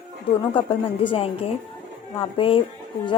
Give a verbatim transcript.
दोनों कपल मंदिर जाएंगे, वहाँ पे पूजा